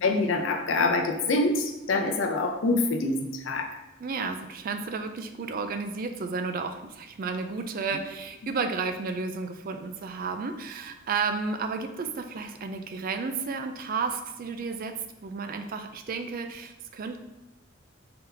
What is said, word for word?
Wenn die dann abgearbeitet sind, dann ist aber auch gut für diesen Tag. Ja, also du scheinst da wirklich gut organisiert zu sein oder auch, sag ich mal, eine gute, übergreifende Lösung gefunden zu haben. Ähm, aber gibt es da vielleicht eine Grenze an Tasks, die du dir setzt, wo man einfach, ich denke, es könnte